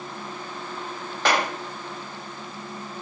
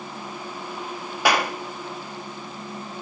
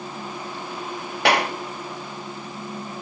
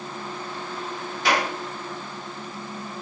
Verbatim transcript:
(no speech)